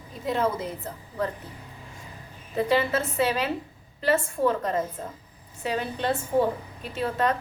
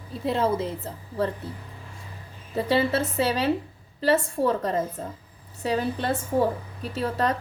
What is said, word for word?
इथे राहू द्यायचा वरती. त्याच्यानंतर सेवन प्लस फोर करायचा. सेवन प्लस फोर किती होतात